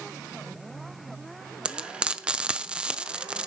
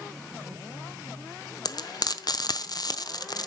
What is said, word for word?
(no speech)